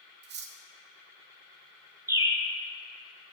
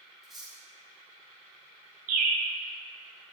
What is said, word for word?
(no speech)